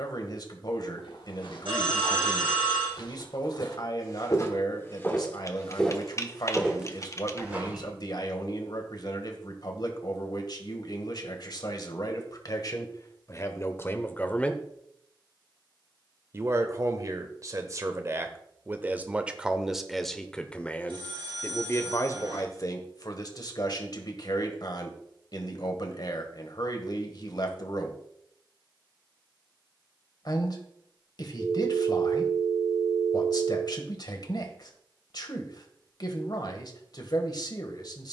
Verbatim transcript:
Recovering his composure in a degree, he continued, "Can you suppose that I am not aware that this island on which we find you is what remains of the Ionian Representative Republic over which you English exercise the right of protection but have no claim of government?" "You are at home here," said Servadac, with as much calmness as he could command. "It will be advisable, I think, for this discussion to be carried on in the open air," and hurriedly he left the room. And if he did fly, what steps should we take next? Truth, giving rise to very serious and